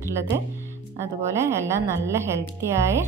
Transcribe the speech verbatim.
ഉള്ളത്. അതുപോലെ എല്ലാം നല്ല ഹെൽത്തിയായ